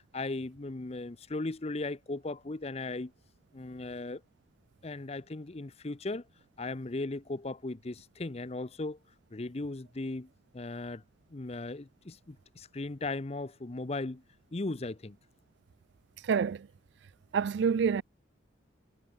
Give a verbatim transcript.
I um, slowly slowly I cope up with, and I mm, uh, and I think in future I am really cope up with this thing, and also reduce the uh, mm, uh, s- screen time of mobile use, I think. Correct. Absolutely right.